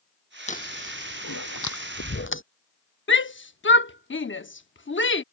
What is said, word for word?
Mister Penis, please.